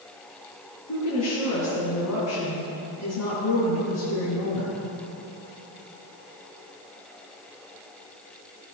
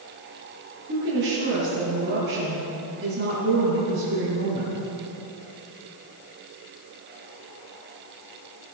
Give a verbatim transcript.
Who can assure us that an eruption is not brewing at this very moment?